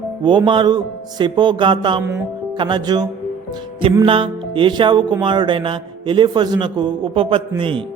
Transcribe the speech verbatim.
ఓమారు, సెపోగాతాము, కనజు. తిమ్నా ఏశావు కుమారుడైన ఎలీఫజునకు ఉపపత్ని.